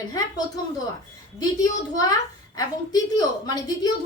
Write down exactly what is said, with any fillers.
হ্যাঁ, প্রথম ধোয়া, দ্বিতীয় ধোয়া এবং তৃতীয় মানে দ্বিতীয়